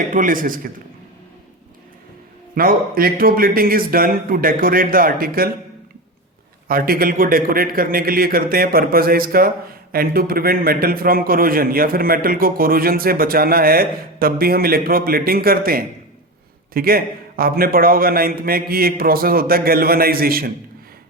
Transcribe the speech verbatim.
electrolysis के through. Now electroplating is done to decorate the article. Article को decorate करने के लिए करते हैं, पर्पस है इसका, and to prevent metal from corrosion, या फिर मेटल को कोरोजन से बचाना है तब भी हम इलेक्ट्रोप्लेटिंग करते हैं. ठीक है, आपने पढ़ा होगा नाइन्थ में कि एक प्रोसेस होता है गैल्वेनाइजेशन.